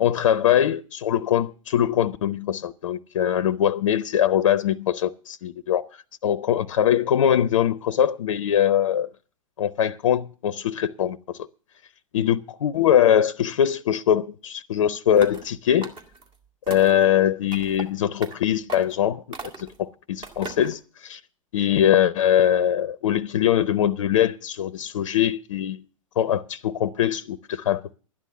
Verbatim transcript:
on travaille sur le compte, sur le compte de Microsoft. Donc, euh, le boîte mail, c'est arobase Microsoft. On, on travaille comme on est dans Microsoft, mais euh, en fin de compte, on sous-traite pour Microsoft. Et du coup, euh, ce que je fais, c'est que je reçois, que je reçois des tickets euh, des, des entreprises, par exemple, des entreprises françaises, et euh, où les clients nous demandent de l'aide sur des sujets qui sont un petit peu complexes ou peut-être un peu